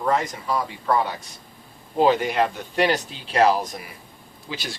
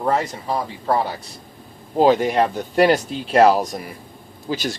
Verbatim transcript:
Horizon Hobby products, boy, they have the thinnest decals, and which is